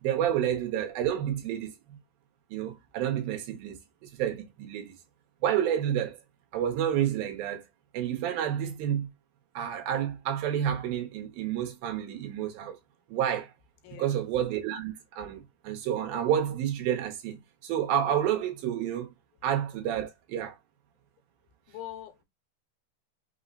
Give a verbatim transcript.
Then why will I do that? I don't beat ladies. You know, I don't beat my siblings, especially the, the ladies. Why will I do that? I was not raised like that. And you find out this thing are, are actually happening in, in most family, in most house. Why? Because of what they learned, and and so on, and what these children are seeing. So I, I would love you to, you know, add to that. Yeah. But